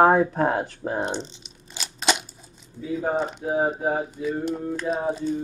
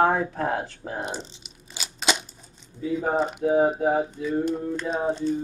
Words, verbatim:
eye patch, man. Bebop da da do da do.